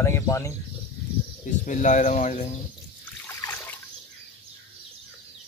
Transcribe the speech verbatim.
डालेंगे पानी। बिस्मिल्लाहिर्रहमानिर्रहीम।